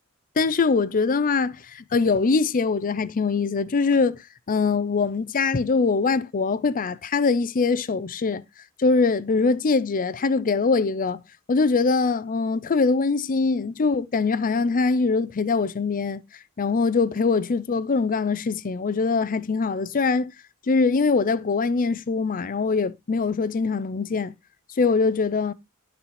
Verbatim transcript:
但是我觉得话，呃，有一些我觉得还挺有意思的，就是，嗯、我们家里就是我外婆会把她的一些首饰，就是比如说戒指，她就给了我一个，我就觉得，嗯，特别的温馨，就感觉好像她一直都陪在我身边，然后就陪我去做各种各样的事情，我觉得还挺好的。虽然就是因为我在国外念书嘛，然后我也没有说经常能见，所以我就觉得。